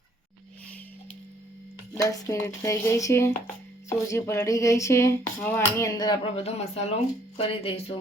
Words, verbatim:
દસ મિનિટ થઈ ગઈ છે, સોજી પલળી ગઈ છે. હવે આની અંદર આપણે બધો મસાલો કરી દઈશું.